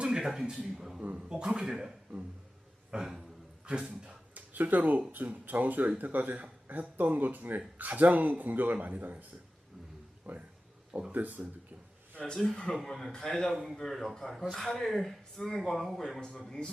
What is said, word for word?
모든 게 다 빈틈인 거예요. 음. 어 그렇게 되네요. 음. 네, 그랬습니다. 실제로 지금 장훈 씨가 이때까지 했던 것 중에 가장 공격을 많이 당했어요. 음. 네. 어땠어요 느낌? 실제로 보면 가해자분들 역할 칼을 쓰는 거나 혹은 이런 거 있어서 능수